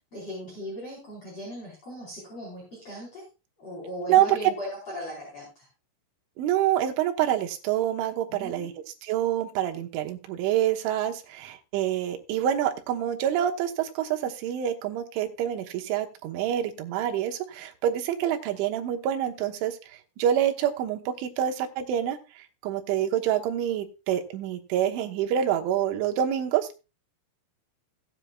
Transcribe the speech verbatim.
De jengibre con cayena no es como así como muy picante o, o es No, más bien porque bueno para la garganta. no, es bueno para el estómago, para la Ujú. digestión, para limpiar impurezas. Eh, y bueno, como yo leo todas estas cosas así de cómo que te beneficia comer y tomar y eso, pues dicen que la cayena es muy buena. Entonces, yo le echo como un poquito de esa cayena. Como te digo, yo hago mi té, mi té de jengibre, lo hago los domingos